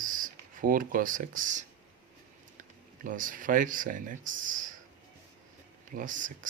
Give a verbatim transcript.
four cos x plus five sin x plus six.